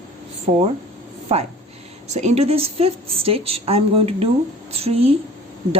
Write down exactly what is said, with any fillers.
four, five. So into this fifth stitch I'm going to do three